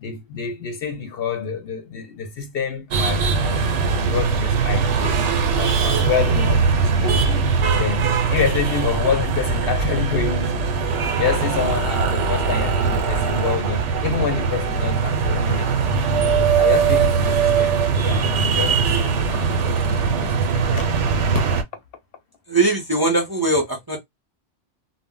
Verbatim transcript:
They, they, they said because the, the, the, the system has brought this idea of well being to school, then irrespective of what the person is actually going through. Just say someone asked the first time you're doing the person well done, even when the person is not answering you. I just think it's the system. I believe it's a wonderful way of acknowledging